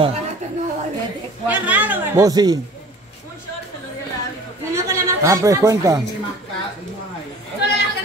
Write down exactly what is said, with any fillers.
Qué raro, ¿verdad? ¿Vos sí? Un short se lo dio la Abby. Ah, pues cuenta.